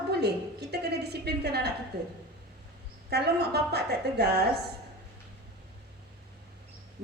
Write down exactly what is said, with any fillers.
Boleh, kita kena disiplinkan anak kita. Kalau mak bapak tak tegas,